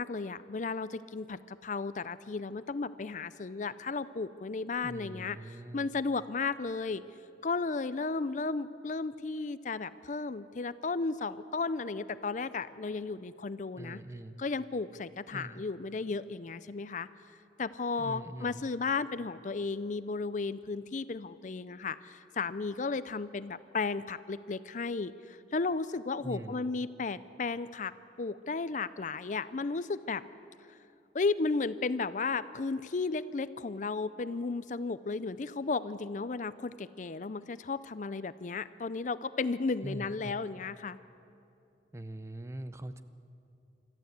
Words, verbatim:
ากเลยอะเวลาเราจะกินผัดกะเพราแต่ละทีเราไม่ต้องแบบไปหาซื้ออะถ้าเราปลูกไว้ในบ้าอืนอะไรเงี้ยมันมสะดวกมากเลยก็เลยเริ่มเริ่มเริ่มที่จะแบบเพิ่มทีละต้นสองต้นอะไรเงี้ยแต่ตอนแรกอะเรายังอยู่ในคอนโดอืนะมก็ยังปลูกใส่กระอืถางอยู่มไม่ได้เยอะอย่างเงี้ยใช่ไหมคะแต่พออืมอืมมาซื้อบ้านเป็นของตัวเองมีบริเวณพื้นที่เป็นของตัวเองอะค่ะสามีก็เลยทำเป็นแบบแปลงผักเล็กๆให้ แล้วเรารู้สึกว่าโอ้โฮอืมพอมันมีแปลกแปลงผักปลูกได้หลากหลายอะมันรู้สึกแบบเฮ้ยมันเหมือนเป็นแบบว่าพื้นที่เล็กๆของเราเป็นมุมสงบเลยเหมือนที่เขาบอกจริงๆเนาะเวลาคนแก่ๆแล้วมักจะชอบทำอะไรแบบเนี้ยตอนนี้เราก็เป็นหนึ่งอืในนั้นแล้วอย่างมเงี้ยค่ะ อืมเข้าใจ